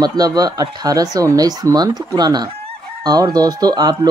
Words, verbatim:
मतलब अठारह सौ उन्नीस मंथ पुराना। और दोस्तों आप लोग